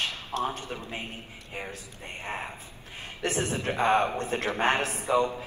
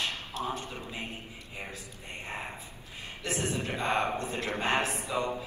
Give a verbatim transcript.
onto the remaining hairs they have. This is a, uh, with a dermatoscope.